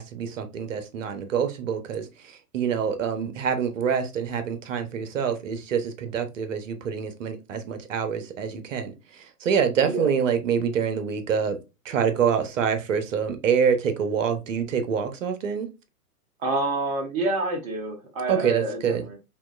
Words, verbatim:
to be something that's non-negotiable 'cause, you know, um, having rest and having time for yourself is just as productive as you putting as many as much hours as you can. So, yeah, definitely, like, maybe during the week, uh, try to go outside for some air, take a walk. Do you take walks often? Um, yeah, I do. I Okay, I that's I good. definitely